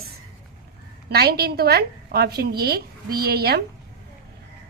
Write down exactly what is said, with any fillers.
nineteenth one option A B A M.